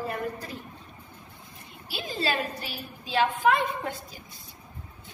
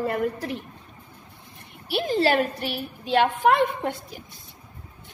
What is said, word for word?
Level three. In Level three, there are five questions.